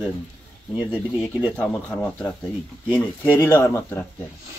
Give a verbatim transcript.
Mine de biri ekile tamır karmap durakta, deni teriyle karmap durakta.